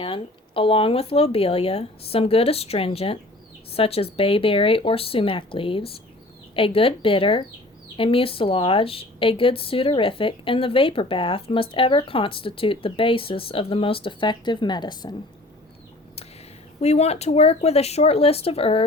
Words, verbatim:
and, along with lobelia, some good astringent, such as bayberry or sumac leaves, a good bitter, a mucilage, a good sudorific, and the vapor bath must ever constitute the basis of the most effective medicine. We want to work with a short list of herbs